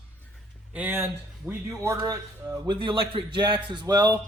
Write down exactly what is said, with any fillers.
And we do order it uh, with the electric jacks as well.